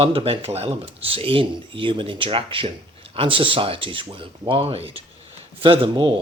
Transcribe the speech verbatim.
fundamental elements in human interaction and societies worldwide. Furthermore,